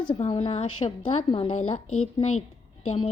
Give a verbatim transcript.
भावना शब्दात मांडायला येत नाहीत. त्यामुळे